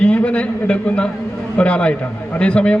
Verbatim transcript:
ജീവനെ എടുക്കുന്ന ഒരാളായിട്ടാണ്. അതേസമയം